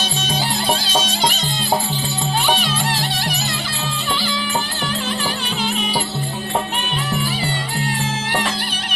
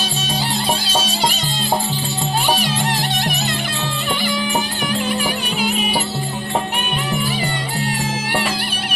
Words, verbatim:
(no speech)